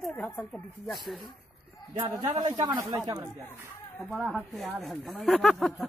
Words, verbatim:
hustle के बिटिया के ज्यादा ज्यादा लइका बना लइका बना बड़ा हथियार है